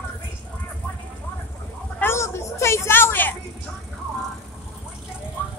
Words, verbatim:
Hey look, it's Chase Elliott.